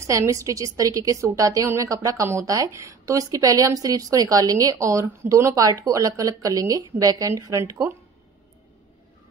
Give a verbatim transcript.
Semi stitch इस तरीके के सूट आते हैं, उनमें कपड़ा कम होता है। तो इसकी पहले हम स्लीव्स को निकाल लेंगे और दोनों पार्ट को अलग अलग कर लेंगे, बैक एंड फ्रंट को।